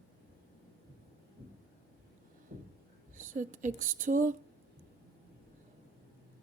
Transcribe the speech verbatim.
set x to